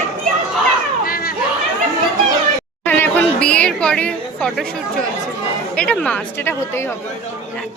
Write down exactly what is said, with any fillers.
এখন বিয়ের পরে ফটোশুট চলছে, এটা মাস্ট, এটা হতেই হবে।